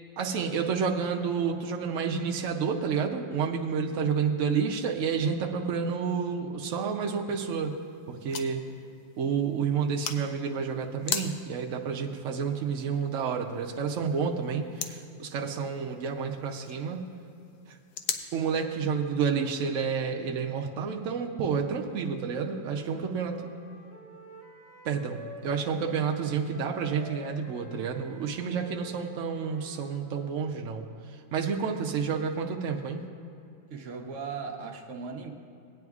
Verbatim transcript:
Assim, eu tô jogando. Tô jogando mais de iniciador, tá ligado? Um amigo meu ele tá jogando de duelista e aí a gente tá procurando só mais uma pessoa. Porque o, o irmão desse meu amigo ele vai jogar também. E aí dá pra gente fazer um timezinho da hora, tá ligado? Os caras são bons também. Os caras são diamante pra cima. O moleque que joga de duelista ele é, ele é imortal, então, pô, é tranquilo, tá ligado? Acho que é um campeonato. Perdão, eu acho que é um campeonatozinho que dá pra gente ganhar de boa, tá ligado? Os times aqui não são tão, são tão bons, não. Mas me conta, você joga há quanto tempo, hein? Eu jogo há, acho que é um ano e